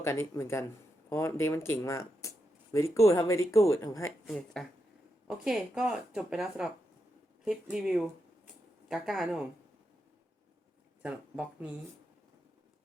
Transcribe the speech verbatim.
กันนี้เหมือนกันเพราะเด็กมันเก่งมาก very good ครับ very good ผมให้อ่ะโอเคก็จบไปแล้วสำหรับคลิปรีวิวกาก้านะผมสำหรับบล็อกนี้